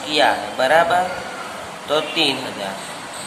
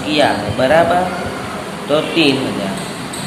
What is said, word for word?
किया है बराबर, तो तीन हज़ार